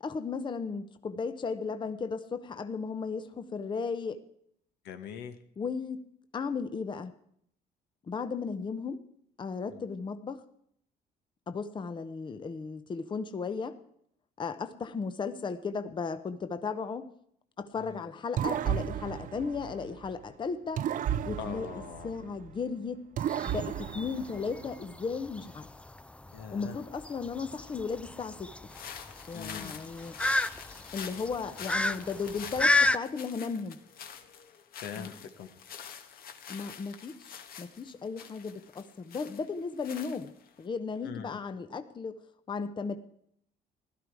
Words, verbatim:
آخد مثلًا كوباية شاي بلبن كده الصبح قبل ما هُم يصحوا في الرايق. جميل. وأعمل إيه بقى، بعد ما أنيّمهم إمم. أرتّب المطبخ، أبُص على ال التليفون شوية، أ أفتح مسلسل كده ب كنت باتابعه، أتفرّج اهم. على حلقة، ألاقي حلقة تانية، ألاقي حلقة تالتة، وتلاقي آه. الساعة جريت بقت اتنين، تلاتة إزاي مش عارفة. المفروض ياه! أصلًا إن أنا أصحّي الولاد الساعة ستة إمم. يعني اللي هو يعني ده دول التلات ساعات اللي هانامهم. فهمتِك آه. ما ما فيش ما فيش أي حاجة بتأثّر، ده ده بالنسبة للنوم، غير ناهيك إمم. بقى عن الأكل وعن التم